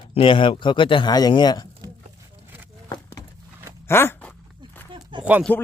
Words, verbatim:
เนี่ยครับเขาก็จะหาอย่างเงี้ยฮะความทุบ